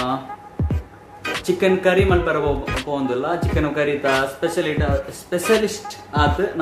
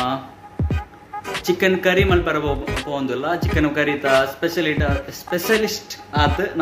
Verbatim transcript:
chicken curry ಮಲ್ಪರ ಪೋಂದುಲ್ಲ chicken ಕರಿತ speciality specialist ಆತ್